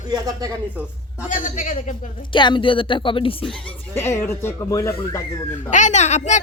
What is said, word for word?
দুই হাজার টাকা নিছস দুই হাজার টাকা দেখে কে আমি দুই হাজার টাকা কবে নিছি এই ওটা চেক মহিলা পুলিশ ডাক দেব কিন্তু এই না আপনি